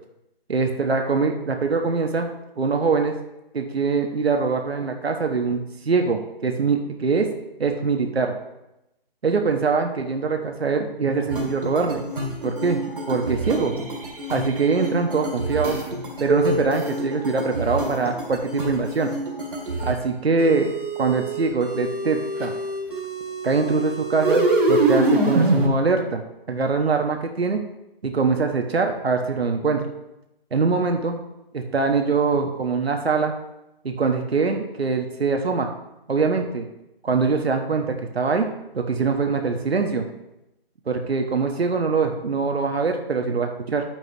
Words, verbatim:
Este, la, la película comienza con unos jóvenes que quieren ir a robar en la casa de un ciego que es, que es ex militar. Ellos pensaban que yendo a la casa de él iba a ser sencillo robarle. ¿Por qué? Porque es ciego. Así que entran todos confiados, pero no se esperaban que el ciego estuviera preparado para cualquier tipo de invasión. Así que cuando el ciego detecta que hay intrusos en su casa, lo que hace es ponerse en modo alerta, agarra un arma que tiene y comienza a acechar a ver si lo encuentra. En un momento están ellos como en una sala y cuando es que ven que él se asoma, obviamente cuando ellos se dan cuenta que estaba ahí, lo que hicieron fue meter el silencio, porque como es ciego no lo, no lo vas a ver, pero sí lo vas a escuchar.